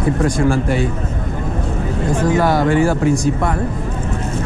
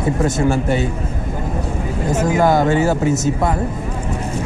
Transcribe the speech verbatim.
Impresionante ahí. Esa es la avenida principal.